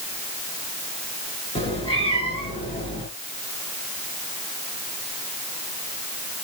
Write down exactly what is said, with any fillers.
(no speech)